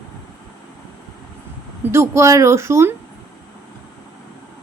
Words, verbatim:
দু কোয়া রসুন,